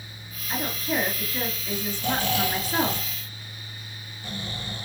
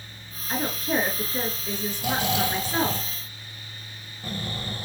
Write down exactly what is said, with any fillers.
I don't care because it is not for myself.